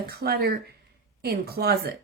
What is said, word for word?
clutter in closet.